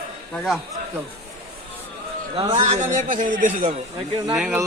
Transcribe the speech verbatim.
কাকা চল না আগামী এক মাসের মধ্যে দেশে যাবো।